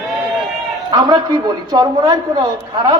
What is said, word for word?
আমরা কি বলি, চরমোনাইয়ের কোনো খারাপ